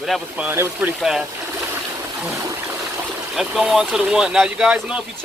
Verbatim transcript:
But that was fun. It was pretty fast. Let's go on to the one. Now, you guys know if you